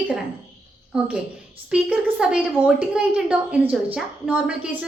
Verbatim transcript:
സ്പീക്കറാണ്. Okay, സ്പീക്കർക്ക് സഭയിൽ voting right ഉണ്ടോ എന്ന് ചോദിച്ചാൽ നോർമൽ കേസിൽ